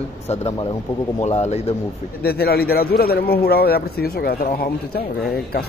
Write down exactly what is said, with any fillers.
saldrá mal, es un poco como la ley de Murphy. Desde la literatura tenemos un jurado ya prestigioso que ha trabajado mucho tiempo, que es el caso